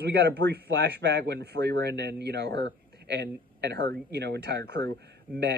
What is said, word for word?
We got a brief flashback when Frieren and, you know, her and, and her, you know, entire crew met